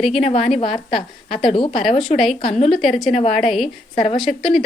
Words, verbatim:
జరిగిన వాని వార్త. అతడు పరవశుడై కన్నులు తెరచిన వాడై సర్వశక్తుని